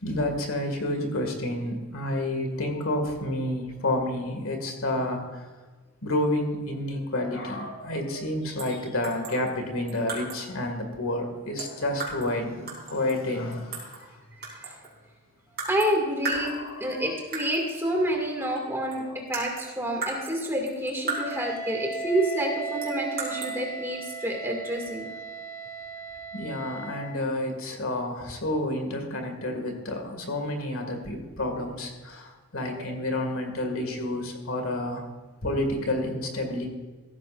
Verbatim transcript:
That's a huge question. I think of me, for me, it's the growing inequality. It seems like the gap between the rich and the poor is just wide, widening. I agree. Uh, It creates so many knock-on effects from access to education to healthcare. It feels like a fundamental issue that needs dre- addressing. Yeah, and uh, it's uh, so interconnected with uh, so many other pe- problems like environmental issues or uh, political instability.